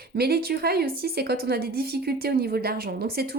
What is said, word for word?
Mais l'écureuil aussi, c'est quand on a des difficultés au niveau de l'argent. Donc c'est tout